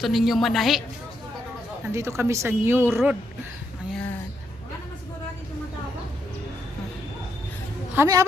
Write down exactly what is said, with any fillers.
Ito ninyo manahi. Nandito kami sa New Road. Ayan. Hami